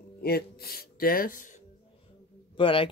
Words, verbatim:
it's this, but I